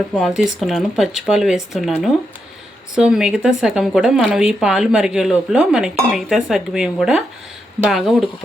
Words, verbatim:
పాలు తీసుకున్నాను, పచ్చిపాలు వేస్తున్నాను. సో మిగతా సగం కూడా మనం ఈ పాలు మరిగే లోపల మనకి మిగతా సగ్గుబియ్యం కూడా బాగా ఉడుకు